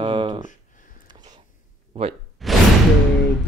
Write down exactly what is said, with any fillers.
Euh... Ouais. Euh,